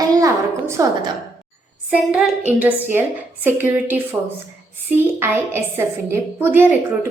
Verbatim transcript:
എല്ലാവർക്കും സ്വാഗതം. Central industrial security force C I S എഫിൻ്റെ പുതിയ റിക്രൂട്ട്മെന്റ്